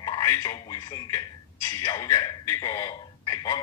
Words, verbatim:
買咗匯豐嘅持有嘅呢個平安。